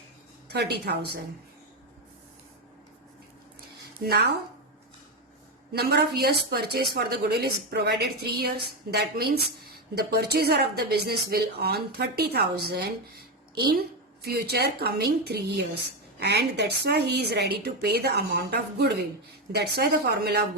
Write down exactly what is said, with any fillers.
thirty thousand. Now, number of years purchase for the goodwill is provided three years. That means the purchaser of the business will earn thirty thousand in future coming three years. And that's why he is ready to pay the amount of goodwill. That's why the formula of